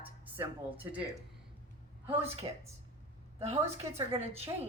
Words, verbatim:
simple to do. Hose kits. The hose kits are going to change